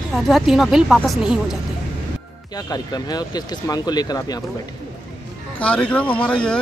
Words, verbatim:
जो है तीनों बिल वापस नहीं हो जाते। क्या कार्यक्रम है और किस किस मांग को लेकर आप यहाँ पर बैठे? कार्यक्रम हमारा यह है